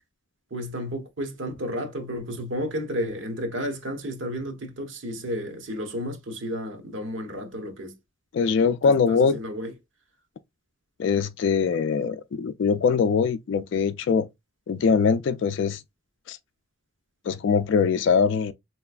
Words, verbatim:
Pues tampoco es tanto rato, pero pues supongo que entre, entre cada descanso y estar viendo TikTok, sí se, si lo sumas, pues sí da, da un buen rato lo que es- Pues yo te cuando estás voy, haciendo, güey. este, yo cuando voy, lo que he hecho últimamente, pues es, pues como priorizar